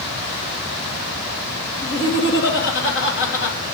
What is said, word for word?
(no speech)